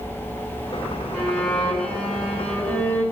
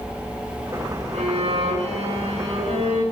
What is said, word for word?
(no speech)